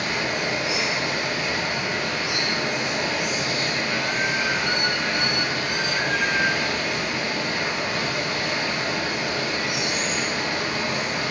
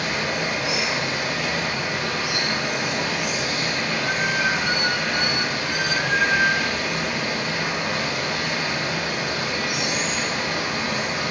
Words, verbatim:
(no speech)